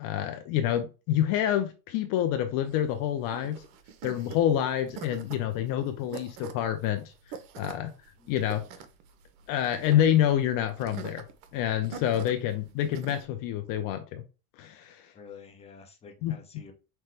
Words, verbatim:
Uh, you know, you have people that have lived there the whole lives, their whole lives, and you know they know the police department, uh, you know, uh, and they know you're not from there, and so they can they can mess with you if they want to. Really? Yes, they can kind of see you